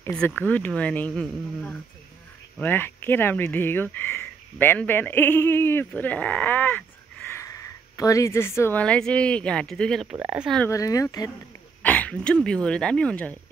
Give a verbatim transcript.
It's a good morning. Wah, के राम्रो देखेको बिहान बिहान ए पुरा परि जस्तो मलाई चाहिँ घाँटी दुखेर पुरा साह्रो परेन नि हौ थेत जुम भ्यूहरु दामी हुन्छ